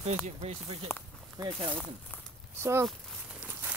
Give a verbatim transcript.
Finish it, finish it, finish it. Finish it, listen. So,